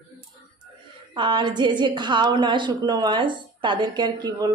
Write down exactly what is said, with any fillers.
আর যে যে খাও না শুকনো মাছ তাদেরকে আর কি বলবো।